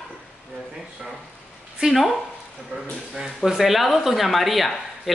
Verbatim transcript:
Yeah, I think so. ¿Sí, no? Pues helado Doña María.